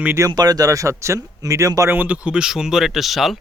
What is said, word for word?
Medium পাড়ে যারা সাজছেন, medium পাড়ের মধ্যে খুবই সুন্দর একটা শাল।